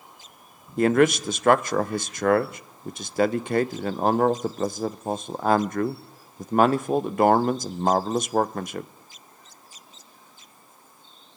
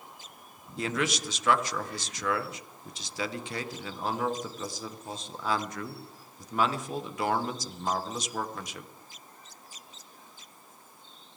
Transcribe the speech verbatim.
He enriched the structure of his church, which is dedicated in honor of the blessed Apostle Andrew, with manifold adornments and marvelous workmanship.